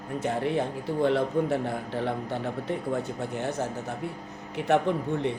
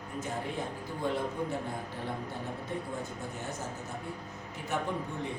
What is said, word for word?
mencari yang itu walaupun tanda, dalam tanda petik kewajiban yayasan, tetapi kita pun boleh